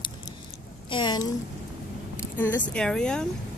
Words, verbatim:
And in this area